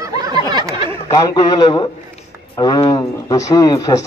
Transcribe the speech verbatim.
কাম কৰিব লাগিব আৰু বেছি